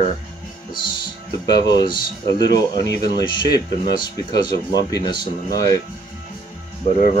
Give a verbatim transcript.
This, the bevel is a little unevenly shaped, and that's because of lumpiness in the knife. But over